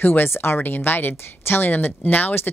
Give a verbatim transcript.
who was already invited, telling them that now is the